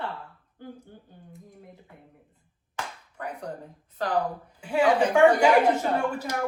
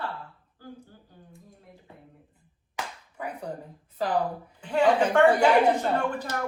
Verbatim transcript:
Mm-mm-mm. He ain't made the payments. Pray for me. So, hey, okay, the first so day you should know what y'all